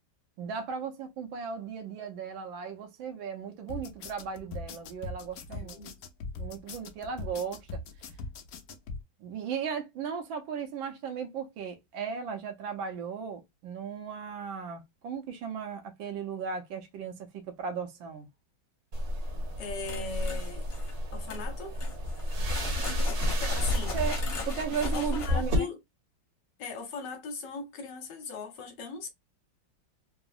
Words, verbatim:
Dá para você acompanhar o dia a dia dela lá e você vê, é muito bonito o trabalho dela, viu? Ela gosta muito, muito bonito, e ela gosta. E não só por isso, mas também porque ela já trabalhou numa... Como que chama aquele lugar que as crianças ficam para adoção? É... Orfanato? Sim. É, porque às vezes não orfanato, é, orfanato são crianças órfãs. Eu não sei